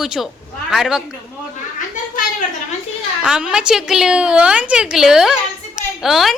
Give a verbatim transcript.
కూర్చో అరవక్ అమ్మ చిక్కులు ఓన్ చిక్కులు ఓన్